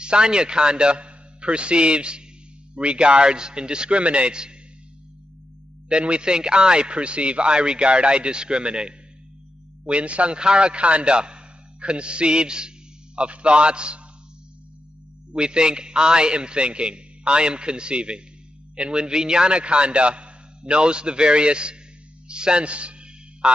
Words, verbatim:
Sanya Kanda perceives, regards, and discriminates. Then we think I perceive, I regard, I discriminate. When Sankhara Kanda conceives of thoughts, we think I am thinking, I am conceiving. And when Vijnana Kanda knows the various sense